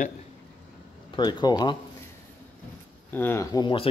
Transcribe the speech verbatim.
Pretty cool, huh? Uh, one more thing.